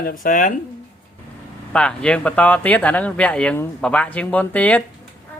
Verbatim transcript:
nhập sen bà dương bà to tiết à nó vẽ dương bà bạn chương môn tiết